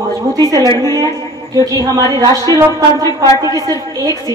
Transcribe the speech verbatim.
मजबूती से लड़नी है, क्योंकि हमारी राष्ट्रीय लोकतांत्रिक पार्टी की सिर्फ एक सीट